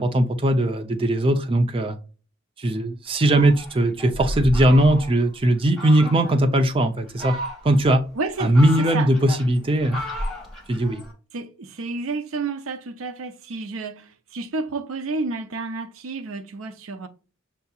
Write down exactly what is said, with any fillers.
important pour toi de d'aider les autres et donc, heu, tu si jamais tu te tu es forcé de dire non, tu le tu le dis uniquement quand tu as pas le choix, en fait, c'est ça? Quand tu as Ouais, un c'est c'est minimum ça. de possibilités, heu, tu dis oui. C'est c'est exactement ça, tout à fait. Si je si je peux proposer une alternative, heu, tu vois, sur